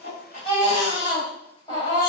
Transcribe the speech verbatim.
(no speech)